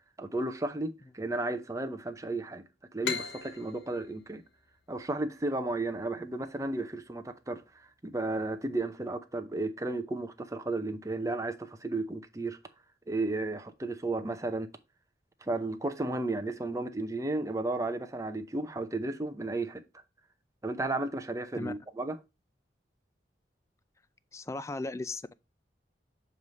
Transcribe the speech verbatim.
او تقول له اشرح لي كأن انا عيل صغير ما فهمش اي حاجه، هتلاقيه بيبسط لك الموضوع قدر الامكان، او اشرح لي بصيغه معينه. انا بحب مثلا يبقى في رسومات اكتر، يبقى تدي امثله اكتر، الكلام يكون مختصر قدر الامكان. لا انا عايز تفاصيله يكون كتير، إيه، حط لي صور مثلا. فالكورس مهم يعني، اسمه برامج انجينيرنج، ابقى دور عليه مثلا على اليوتيوب، حاول تدرسه من اي حته. طب انت هل عملت مشاريع في تمام. البرمجه؟ الصراحة لا لسه.